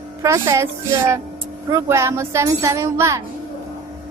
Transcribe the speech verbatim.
process uh, program seven seven one.